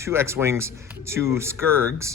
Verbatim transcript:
two X-Wings, two Skurgs,